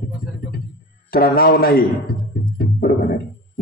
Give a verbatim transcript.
त्याला नाव नाही, बरोबर आहे.